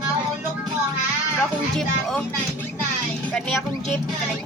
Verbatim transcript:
Wala akong jeep, oh. Kani akong jeep.